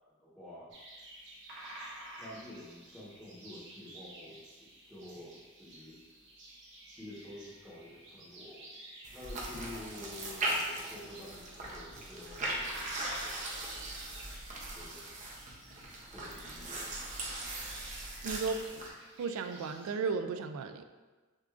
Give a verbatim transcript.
的话，那是我们像这种做计划公司，就自己毕业收入高的成果，那个是做不到这个。你说不相关，跟日文不相关的领域？